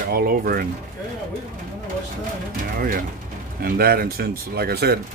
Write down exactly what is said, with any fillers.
all over and. Yeah, we don't know what's done. Yeah, oh yeah, and that and since like I said.